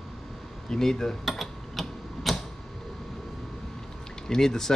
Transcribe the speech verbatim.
You need the you need the